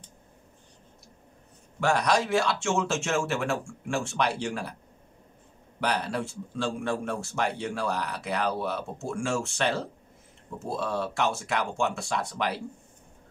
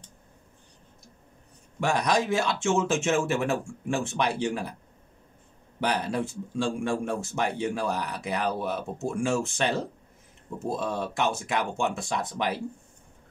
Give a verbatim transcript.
bà hơi về ấp chôn tôi chơi thì vẫn nâu nâu bay dương nè bà nâu nâu nâu nâu bay dương nâu à cái ao bộ bộ nâu cell bộ bộ cao sẽ cao bộ quanประสาทbay